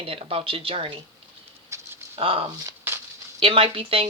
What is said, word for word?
about your journey. Um, it might be things